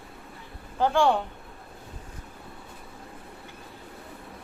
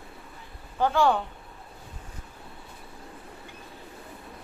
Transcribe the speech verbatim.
টোটো